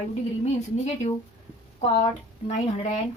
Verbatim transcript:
degree means negative cot nine hundred and